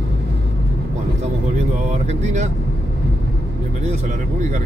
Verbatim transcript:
Bueno, estamos volviendo a Argentina. Bienvenidos a la República Argentina.